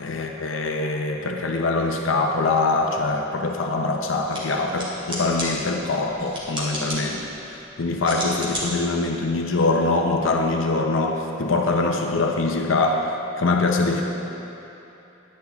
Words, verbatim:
eh, perché a livello di scapola, cioè proprio fare la bracciata ti apre totalmente il corpo, fondamentalmente. Quindi fare questo tipo di allenamento ogni giorno, nuotare ogni giorno, ti porta ad avere una struttura fisica che a me piace di più.